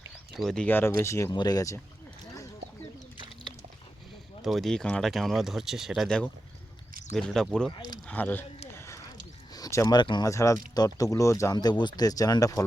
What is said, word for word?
তো ওইদিকে আরও বেশি মরে গেছে। তো ওইদিকে কাঁকড়াটা কেমনভাবে ধরছে সেটা দেখো ভিডিওটা পুরো। আর চেম্বারে কাঁকড়া ছাড়া তত্ত্বগুলো জানতে বুঝতে চ্যানেলটা ফলো